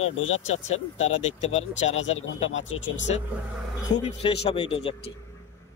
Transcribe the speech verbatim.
Dozer চাচ্ছেন তারা দেখতে পারেন, চার হাজার ঘন্টা মাত্র চলছে, খুবই ফ্রেশ হবে এই ডোজারটি।